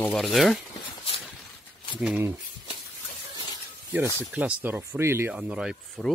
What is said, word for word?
over there. Mm. Here is a cluster of really unripe fruit.